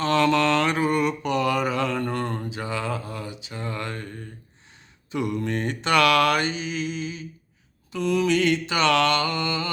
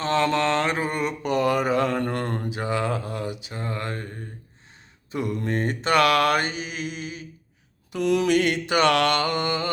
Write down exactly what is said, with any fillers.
আমার পরাণ যাহা চায় তুমি তাই, তুমি তাই।